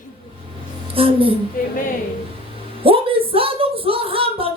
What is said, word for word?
Amen. Amen. Ubisalu uzohamba